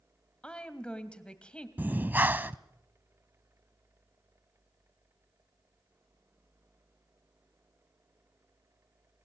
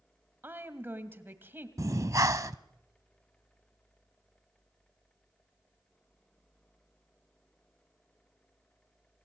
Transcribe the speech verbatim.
I am going to the king.